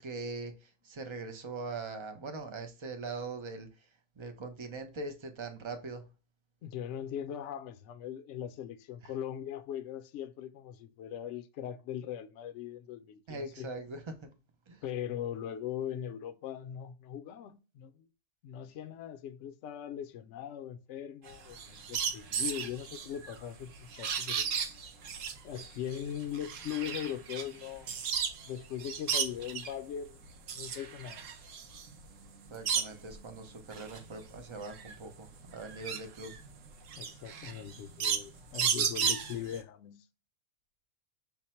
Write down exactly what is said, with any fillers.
que se regresó a, bueno, a este lado del, del continente este tan rápido. Yo no entiendo a James. James en la selección Colombia juega siempre como si fuera el crack del Real Madrid en dos mil quince, Exacto. pero luego en Europa no, no jugaba, no, no hacía nada, siempre estaba lesionado, enfermo, deprimido. Yo no sé qué le pasaba a ese muchacho, pero aquí en los clubes europeos no, después de que salió del Bayern, nunca hizo nada. Exactamente, es cuando su carrera fue hacia abajo un poco, a nivel de club. Exactamente, ahí llegó el declive de James.